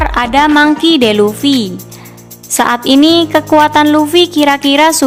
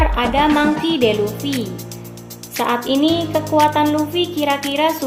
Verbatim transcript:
ada Monkey D. Luffy. Saat ini kekuatan Luffy kira-kira